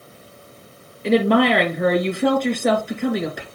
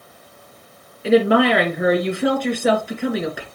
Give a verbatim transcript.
In admiring her, you felt yourself becoming a